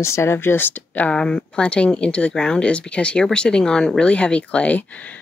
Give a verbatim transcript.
instead of just um, planting into the ground is because here we're sitting on really heavy clay.